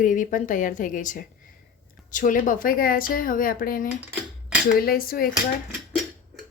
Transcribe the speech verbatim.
Gravy પણ તૈયાર થઈ ગઈ છે. છોલે બફાઈ ગયા છે. હવે આપણે એને જોઈ લઈશું એકવાર.